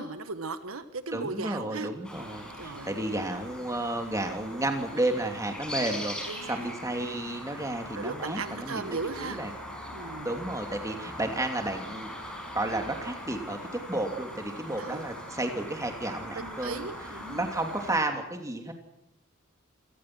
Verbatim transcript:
mà nó vừa ngọt nữa, cái cái mùi Đúng gạo rồi, ha. đúng rồi. Trời Tại vì ơi, gạo, ơ, gạo ngâm một đêm là hạt nó mềm rồi, xong đi xay nó ra thì nó lúc bạn ngọt ăn và nó nó mềm thơm dữ tí bạn. ha. Ừm, Đúng rồi, tại vì bạn ăn là bạn, gọi là, nó khác biệt ở cái chất bột luôn, tại vì cái bột đó là xay từ cái hạt gạo hạt tinh cơ, túy, nó ừm. không có pha một cái gì hết.